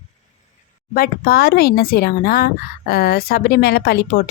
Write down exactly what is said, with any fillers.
but பார்வை என்ன செய்கிறாங்கன்னா சபரி மேலே பழி போட்டு